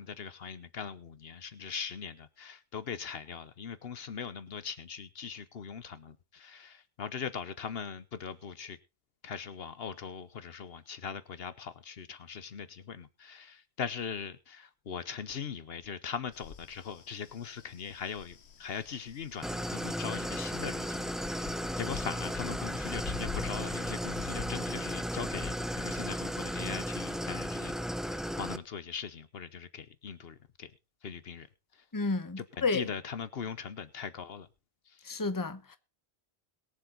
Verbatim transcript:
在这个行业里面干了五年甚至十年的都被裁掉了，因为公司没有那么多钱去继续雇佣他们了。然后这就导致他们不得不去开始往澳洲或者说往其他的国家跑，去尝试新的机会嘛。但是我曾经以为就是他们走了之后，这些公司肯定还有还要继续运转，招一些新的人，结果反而他们公司就直接不招了，这些公司就真的就是交给现在我们 A I 去干这些，帮他们做一些事情，或者就是给印度人、给菲律宾人，嗯，就本地的他们雇佣成本太高了。是的。